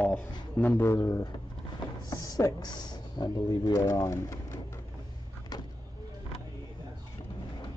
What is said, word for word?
Number six, I believe we are on.